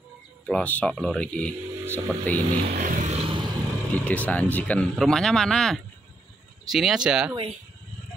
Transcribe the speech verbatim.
pelosok lor iki seperti ini di Desa Anjiken. Rumahnya mana? Sini aja.